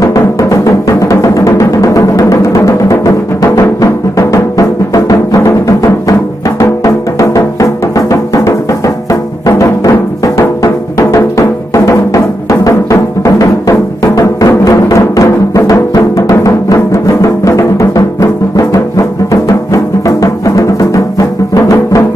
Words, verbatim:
(no speech)